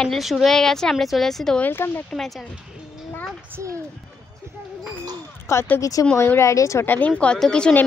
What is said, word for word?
প্যান্ডেল শুরু হয়ে গেছে, আমরা চলে এসেছি। তো welcome back to my channel. কত কিছু ময়ূর আড়ে ছোটা ভীম কত কিছু নেমে